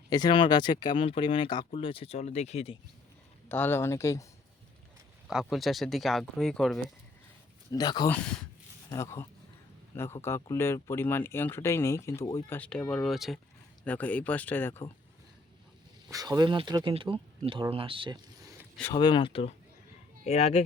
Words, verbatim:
এছাড়া আমার গাছে কেমন পরিমাণে কাকুল রয়েছে চলো দেখিয়ে দিই, তাহলে অনেকেই কাকুল চাষের দিকে আগ্রহী করবে। দেখো দেখো দেখো কাকুলের পরিমাণ এই অংশটাই নেই, কিন্তু ওই পাশটায় আবার রয়েছে। দেখো এই পাশটায় দেখো সবে মাত্র কিন্তু ধরন আসছে, সবে মাত্র। এর আগে